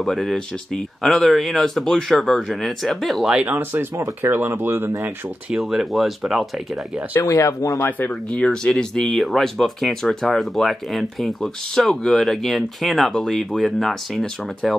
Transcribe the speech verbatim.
but it is just the, another, you know, it's the blue shirt version, and it's a bit light, honestly. It's more of a Carolina blue than the actual teal that it was, but I'll take it, I guess. Then we have one of my favorite gears. It is the Rise Above Cancer attire. The black and pink looks so good. Again, cannot believe we have not seen this from Mattel.